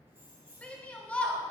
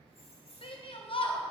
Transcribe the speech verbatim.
(no speech)